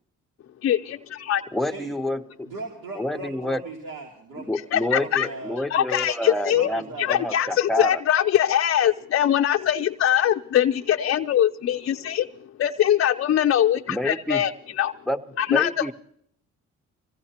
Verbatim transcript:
Where do you work? Drop, drop, Where do drop, you work? drop his ass. Drop his ass. Loite, loite Okay, you uh, see, yan even tengah Jackson said, cakara. "Grab your ass." And when I say you thug, then you get angry with me. You see, they think that women are weaker than Baby, men. You know, but I'm not the. baby,